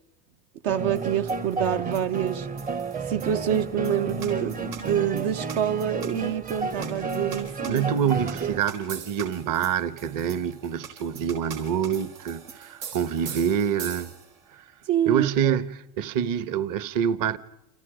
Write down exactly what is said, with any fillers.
Estava aqui a recordar várias situações que me lembro de, de, de escola e pronto, estava a dizer isso. Na tua universidade não havia um bar académico onde as pessoas iam à noite, conviver? Sim. Eu achei, achei, achei o bar